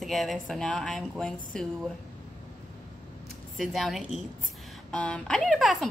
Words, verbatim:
together. So now I'm going to sit down and eat. Um, I need to buy some